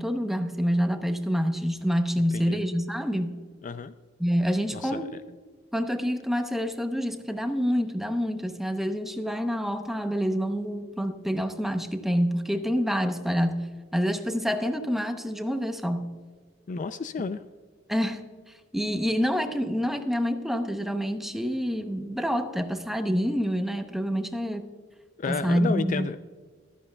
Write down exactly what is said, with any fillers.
todo lugar que você imaginar dá pé de tomate, de tomatinho Entendi. cereja, sabe? Aham. É, a gente Nossa, compra é- quanto aqui tomate cereja todos os dias, porque dá muito, dá muito, assim, às vezes a gente vai na horta, ah, beleza, vamos plan- pegar os tomates que tem, porque tem vários espalhados. Às vezes, tipo assim, setenta tomates de uma vez só. Nossa senhora. E, e não é que, não é que minha mãe planta, geralmente brota, é passarinho, e, né, provavelmente é É, não, eu passarinho. entendo.